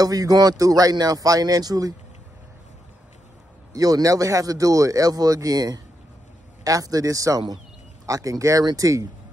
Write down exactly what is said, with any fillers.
Whatever you're going through right now financially, you'll never have to do it ever again after this summer. I can guarantee you.